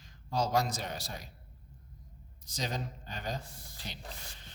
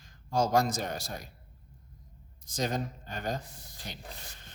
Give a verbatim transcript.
Oh, one zero, sorry. seven over ten.